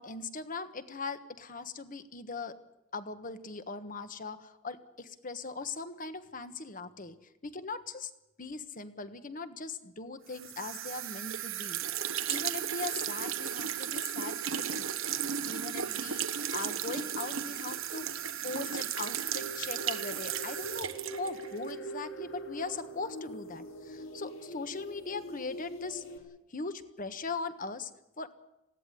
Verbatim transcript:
Instagram, it has it has to be either a bubble tea or matcha or espresso or some kind of fancy latte. We cannot just be simple. We cannot just do things as they are meant to be. Even if we are sad, we have to be sad happy. Even if we are going out, we have to post an outfit check every day. I don't know for who exactly, but we are supposed to do that. So social media created this huge pressure on us for